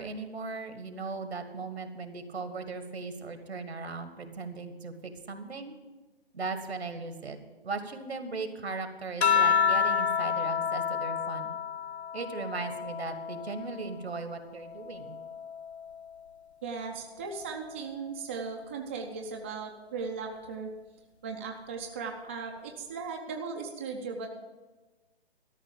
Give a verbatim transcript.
anymore. You know, that moment when they cover their face or turn around pretending to fix something? That's when I lose it. Watching them break character is like getting insider access to their fun. It reminds me that they genuinely enjoy what they're doing. Yes, there's something so contagious about real laughter. When actors crack up, it's like the whole studio but